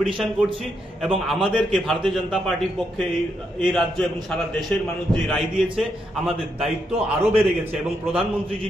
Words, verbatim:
petition করছি এবং আমাদেরকে ভারতীয় জনতা পার্টির পক্ষে এই রাজ্য এবং সারা দেশের মানুষ যে রায় দিয়েছে আমাদের দায়িত্ব আরো বেড়ে গেছে এবং প্রধানমন্ত্রী